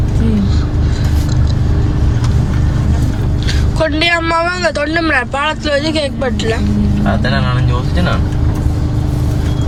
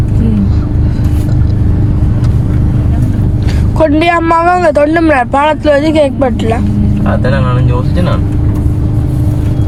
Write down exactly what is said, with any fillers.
கொண்டி அம்மாவும் அங்கே தொண்டு பாலத்தில் வச்சு கேக் பட்டல. அதான் நான் யோசிச்சேன். நான்